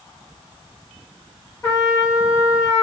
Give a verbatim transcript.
(no speech)